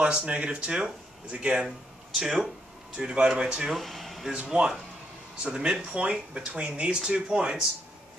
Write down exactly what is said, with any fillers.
plus negative two is again two. two divided by two is one. So the midpoint between these two points